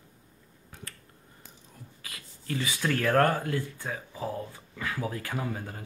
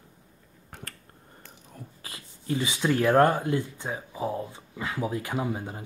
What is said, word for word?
och illustrera lite av vad vi kan använda den